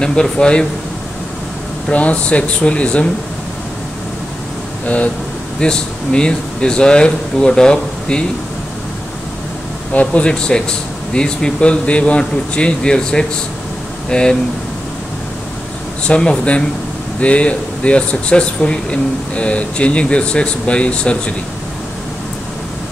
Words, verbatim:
Number five, transsexualism. Uh, this means desire to adopt the opposite sex. These people, they want to change their sex, and some of them, they they are successful in uh, changing their sex by surgery.